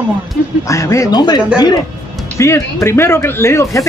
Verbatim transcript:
Ay, a ver, no, hombre, mire, fíjate, primero que le digo, fíjate